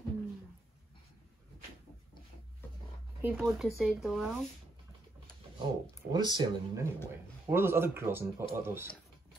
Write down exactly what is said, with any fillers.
Mm. People to save the world. Oh, what is salmon anyway? What are those other girls in uh, those